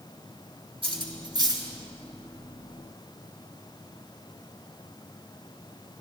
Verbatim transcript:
(no speech)